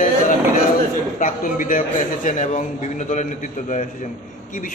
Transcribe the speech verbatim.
যারা বিধায়ক, প্রাক্তন বিধায়করা এসেছেন এবং বিভিন্ন দলের নেতৃত্বরা এসেছেন, কি